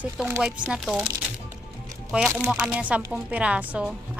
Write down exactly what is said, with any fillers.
Itong wipes na to, kaya kumuha kami ng sampung piraso.